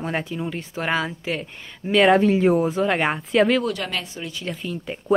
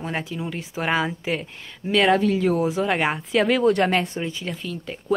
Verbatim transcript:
Siamo andati in un ristorante meraviglioso, ragazzi. Avevo già messo le ciglia finte